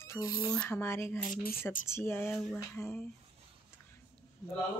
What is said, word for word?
तो हमारे घर में सब्जी आया हुआ है।